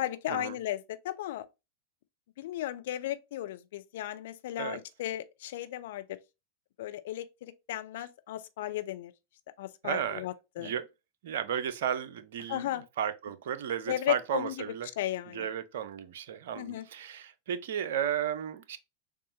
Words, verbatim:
Hâlbuki Hı aynı hı. lezzet ama bilmiyorum, gevrek diyoruz biz. Yani, mesela, Evet. işte, şey de vardır, böyle, elektrik denmez, asfalya denir. İşte, asfalya He, battı. ya ya, bölgesel Ha dil ha. farklılıkları, lezzet Gevrek farkı de onun olmasa gibi bir bile şey yani. gevrek de onun gibi bir şey. Hı Anladım. hı. Peki, emm, ş